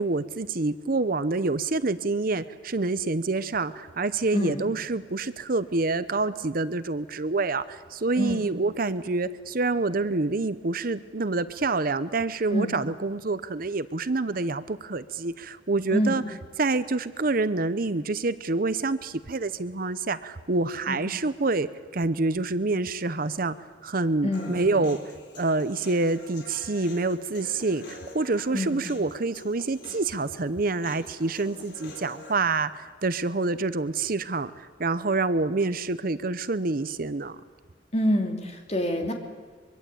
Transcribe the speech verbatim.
我自己过往的有限的经验是能衔接上，而且也都是不是特别高级的那种职位啊，所以我感觉虽然我的履历不是那么的漂亮，但是我找的工作可能也不是那么的遥不可及。我觉得在就是个人能力与这些职位相匹配的情况下，我还是会感觉就是面试好像很没有呃一些底气，没有自信，或者说是不是我可以从一些技巧层面来提升自己讲话的时候的这种气场，然后让我面试可以更顺利一些呢？嗯，对，那